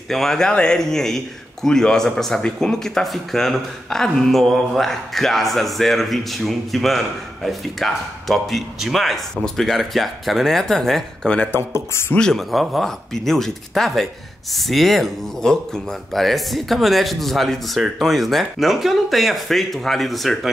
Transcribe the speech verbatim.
Tem uma galerinha aí curiosa para saber como que tá ficando a nova casa zero vinte e um, que, mano, vai ficar top demais. Vamos pegar aqui a caminhoneta, né? A caminhoneta tá um pouco suja, mano. Ó, ó, o pneu, o jeito que tá, velho. Cê é louco, mano. Parece caminhonete dos Rally dos Sertões, né? Não que eu não tenha feito um Rally dos Sertões